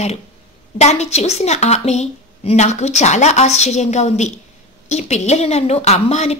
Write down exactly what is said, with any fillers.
దాన్ని చూసిన ఆమె, నాకు చాలా ఆశ్చర్యంగా ఉంది. ఈ పిల్లలు నన్ను అమ్మ అని